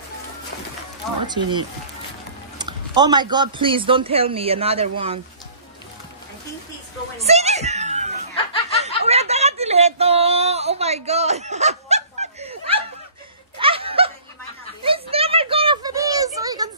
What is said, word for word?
What's eating? Oh my God, please don't tell me another one. I think he's going. See? Oh my God. He's never gonna finish. So you can